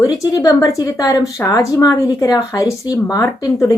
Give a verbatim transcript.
ഒരു ചിരി ബമ്പർ ചിരിത്താരം ഷാജി മാവേലിക്കര, ഹരിശ്രീ, മാർട്ടിൻ തുടങ്ങി